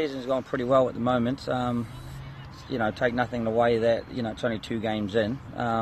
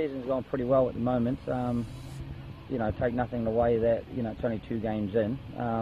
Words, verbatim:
Season's going pretty well at the moment. Um, you know, take nothing away that, you know, it's only two games in. Um,